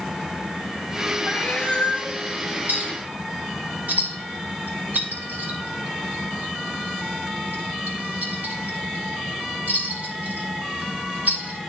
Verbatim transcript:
(no speech)